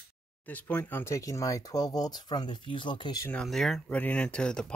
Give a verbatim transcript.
At this point, I'm taking my twelve volts from the fuse location down there, running into the